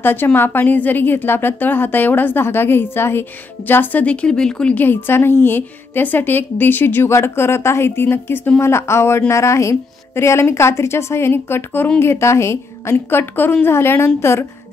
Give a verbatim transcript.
हाताच्या मापाने जरी घेतला, आपला तळ हाता एवढाच धागा घ्यायचा आहे, जास्त देखील बिलकुल घ्यायचा नाहीये। त्यासाठी एक देशी जुगाड करत आहे, ती नक्कीच तुम्हाला आवडणार आहे। तर याला मी कात्रीच्या साहाय्याने कट करून घेत आहे आणि कट करून झाल्यानंतर